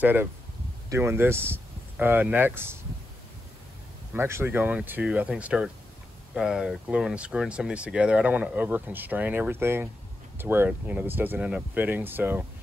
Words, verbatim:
Instead of doing this uh, next, I'm actually going to, I think, start uh, gluing and screwing some of these together. I don't want to over constrain everything to where, you know, this doesn't end up fitting. So